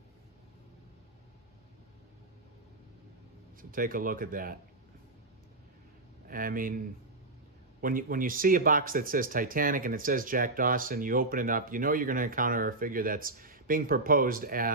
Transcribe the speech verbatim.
So take a look at that. I mean, when you, when you see a box that says Titanic and it says Jack Dawson, you open it up, you know you're going to encounter a figure that's being proposed as